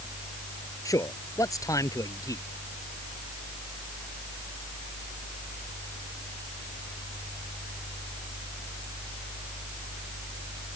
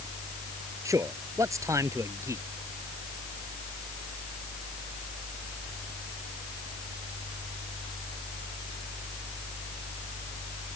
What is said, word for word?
Sure, what's time to a geek?